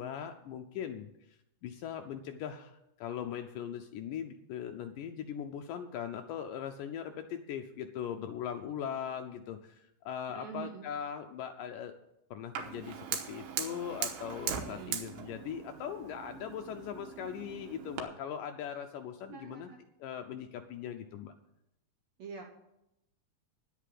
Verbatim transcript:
Mbak, mungkin bisa mencegah kalau mindfulness ini, eee, nantinya jadi membosankan atau rasanya repetitif gitu, berulang-ulang gitu. Eee, Mhm mhm. apakah Mbak, eee, pernah terjadi seperti itu atau saat ini terjadi atau nggak ada bosan sama sekali gitu, Mbak? Kalau ada rasa bosan gimana sih, eee, menyikapinya gitu, Mbak? Iya.